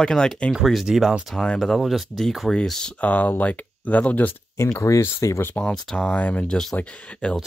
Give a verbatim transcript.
I can like increase debounce time, but that'll just decrease, uh, like, that'll just increase the response time and just like, it'll